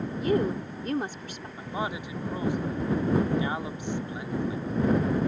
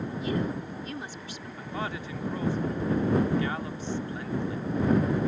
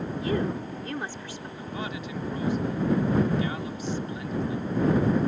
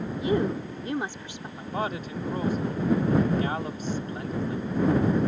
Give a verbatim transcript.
You, you must respect. But it improves me. Gallops splendidly.